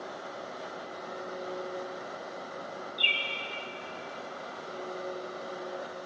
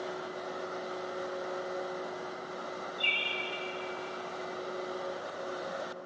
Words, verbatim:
(no speech)